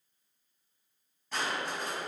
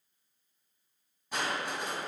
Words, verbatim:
(no speech)